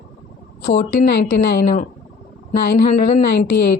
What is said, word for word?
fourteen ninety nine, nine hundred and ninety eight,